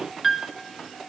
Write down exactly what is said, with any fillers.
(no speech)